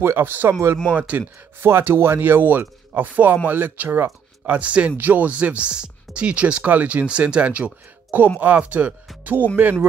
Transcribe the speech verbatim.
of Samuel Martin, forty-one year old, a former lecturer at Saint Joseph's Teachers College in Saint Andrew, come after two men